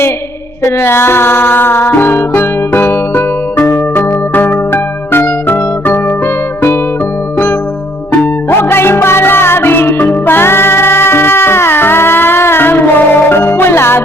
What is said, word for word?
Ram. O kay palabi pa mo mula